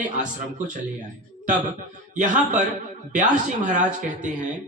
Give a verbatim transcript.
आश्रम को चले आए। तब यहाँ पर व्यास जी महाराज कहते हैं